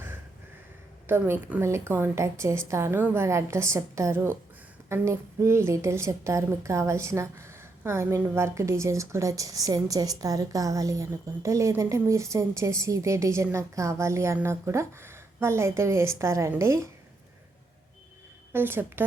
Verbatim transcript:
తో మీకు మళ్ళీ కాంటాక్ట్ చేస్తాను. వారి అడ్రస్ చెప్తారు, అన్ని ఫుల్ డీటెయిల్స్ చెప్తారు. మీకు కావాల్సిన ఐ మీన్ వర్క్ డిజైన్స్ కూడా సెండ్ చేస్తారు కావాలి అనుకుంటే. లేదంటే మీరు సెండ్ చేసి ఇదే డిజైన్ నాకు కావాలి అన్నా కూడా వాళ్ళు అయితే వేస్తారండి. వాళ్ళు చెప్తారు